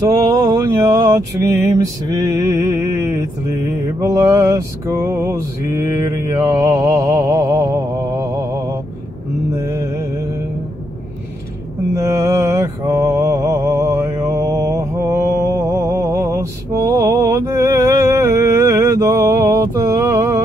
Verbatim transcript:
сонячнім світлі блеску зір'яне. Нехай, о Господи, до Тебе